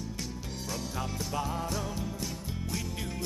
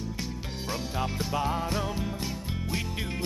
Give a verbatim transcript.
From top to bottom, we do